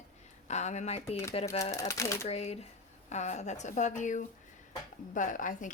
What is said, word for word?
Um, it might be a bit of a, a pay grade uh, that's above you, but I think